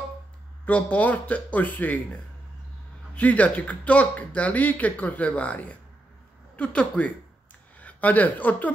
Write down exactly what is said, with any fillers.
proposte oscene, sì da TikTok, da lì che cose varie. Tutto qui. Adesso